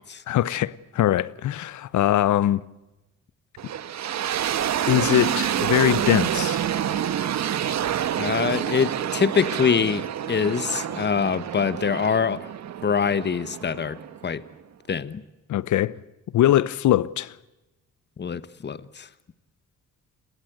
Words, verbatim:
Okay. All right. Um, is it very dense? Uh, it typically is, uh, but there are varieties that are quite thin. Okay. Will it float? Will it float?